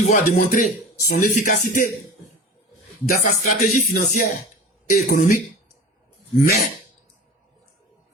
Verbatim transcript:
a démontré son efficacité dans sa stratégie financière et économique, mais